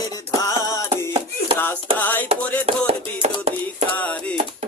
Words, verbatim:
ধারে রাস্তায় পরে ধরবি যদি কারে